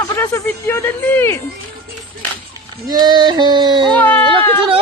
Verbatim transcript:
Para sa video, dali! Yay! Wow!